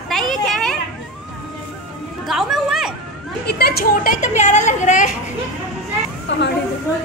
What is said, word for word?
नहीं ये क्या है? गाँव में हुआ है? इतना छोटा इतना प्यारा लग रहा है।